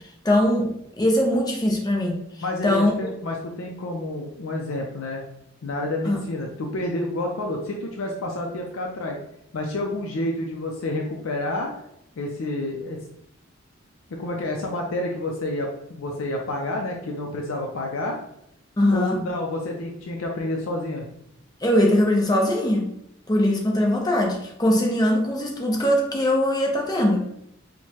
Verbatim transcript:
Então, esse é muito difícil para mim. Mas aí, acho que, Então, mas tu tem como um exemplo, né? Na área da ah, medicina, tu perdeu, igual tu falou, se tu tivesse passado, tu ia ficar atrás. Mas tinha algum jeito de você recuperar esse, esse como é que é? Essa matéria que você ia, você ia pagar, né? Que não precisava pagar? Ou aham. não, você tem- tinha que aprender sozinha? Eu ia ter que aprender sozinha, por livre e espontânea vontade, conciliando com os estudos que eu, que eu ia estar tendo.